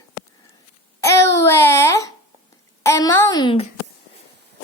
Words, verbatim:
away, among.